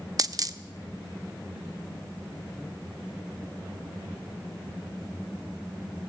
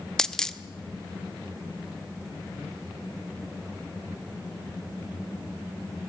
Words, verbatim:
(no speech)